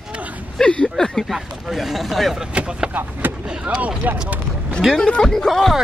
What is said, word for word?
Hurry up for the cops, hurry up. Hurry up for the fucking cops. No, yeah, no. Get in the fucking car.